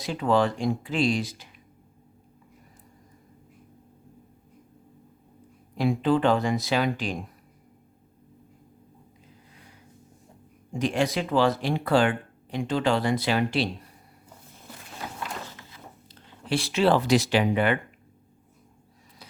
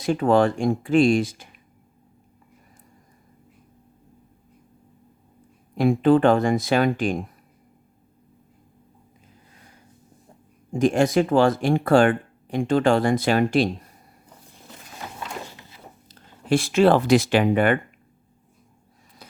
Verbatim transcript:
it was increased in two thousand seventeen. The asset was incurred in two thousand seventeen. History of this standard.